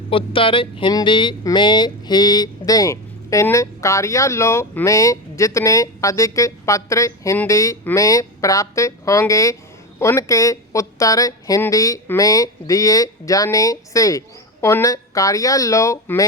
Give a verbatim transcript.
उत्तर हिंदी में ही दें। इन कार्यालयों में जितने अधिक पत्र हिंदी में प्राप्त होंगे उनके उत्तर हिंदी में दिए जाने से उन कार्यालयों में